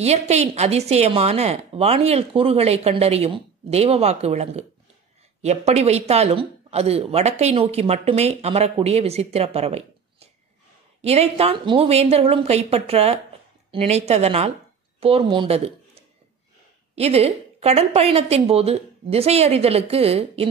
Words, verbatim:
இயற்கையின் அதிசயமான வானியல் கூறுகளை கண்டறியும் தேவவாக்கு விலங்கு. எப்படி வைத்தாலும் அது வடக்கை நோக்கி மட்டுமே அமரக்கூடிய விசித்திர பறவை. இதைத்தான் மூவேந்தர்களும் கைப்பற்ற நினைத்ததனால் போர் மூண்டது. இது கடல் பயணத்தின் போது திசையறிதலுக்கு